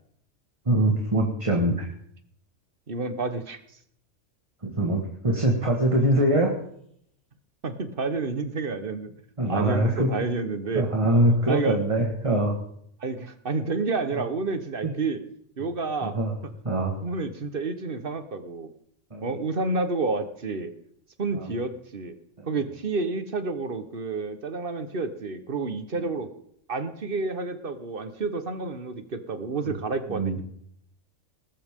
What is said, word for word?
어, 못지 않네. 이번엔 바지 해주겠어. 그렇지, 바지도 흰색이야? 아니, 바지는 흰색은 아니었는데. 아, 바지는 다행이었는데. 아, 그렇겠네. 어. 아니, 아니, 된 게 아니라 오늘 진짜, 아니, 그, 요가, 어, 어. 오늘 진짜 일진이 사놨다고. 어, 우산 놔두고 왔지. 손 어. 뒤었지. 거기 티에 일 차적으로 그 짜장라면 튀었지. 그리고 이 차적으로 안 튀게 하겠다고, 안 튀어도 상관없는 옷 입겠다고 옷을 갈아입고 왔는데